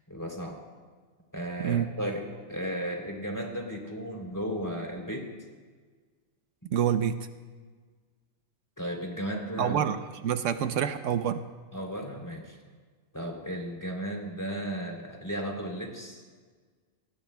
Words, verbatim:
بيبقى صعب. آه مم. طيب، آه الجماد ده بيكون جوه البيت؟ جوه البيت. طيب الجماد او ده بره عشان بس اكون صريح، او بره. اه بره، ماشي. طب الجماد ده ليه علاقة باللبس؟